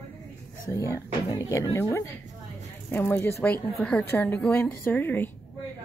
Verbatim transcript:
So yeah, we're gonna get a new one. And we're just waiting for her turn to go into surgery.